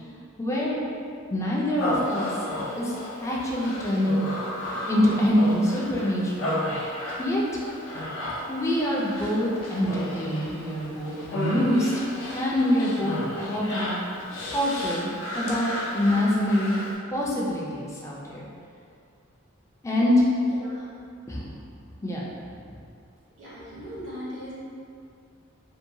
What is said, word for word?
where neither of us is actually turning into any supernatural. Yet, we are both entertained, we are both amused, and we are both thoughtful, thoughtful about imaginary possibilities out here. And yeah, yeah, you know that is